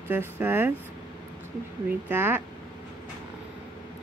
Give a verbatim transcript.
this says. Read that.